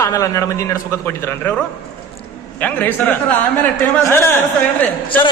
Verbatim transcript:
ಆಮೇಲೆ ಹನ್ನೆರಡು ಮಂದಿ ನಡೆಸ್ಬೇಕಂತ ಕೊಟ್ಟಿದ್ರನ್ರಿ ಅವರು ಹೆಂಗ್ರಿ ಸರ್? ಆಮೇಲೆ